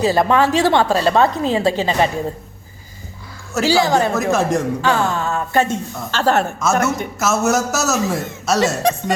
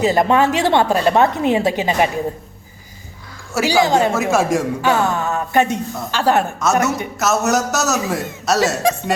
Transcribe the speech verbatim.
ഇല്ല മാന്തിയത് മാത്രല്ല, ബാക്കി നീ എന്തൊക്കെയാ കാട്ടിയത്? ആ കടി, അതാണ് അതും കവിളത്ത തന്ന് അല്ലേ?